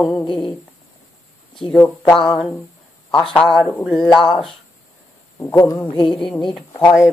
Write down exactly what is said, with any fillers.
সঙ্গীত চিরপ্রাণ আশার উল্লাস গম্ভীর নির্ভয়